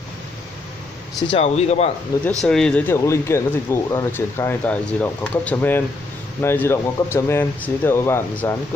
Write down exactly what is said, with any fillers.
Xin chào quý vị các bạn, nối tiếp series giới thiệu các linh kiện các dịch vụ đang được triển khai tại di động cao cấp chấm vn. Nay di động cao cấp chấm vn giới thiệu với bạn dán